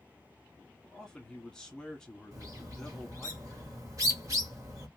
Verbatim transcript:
Often he would swear to her that the devil might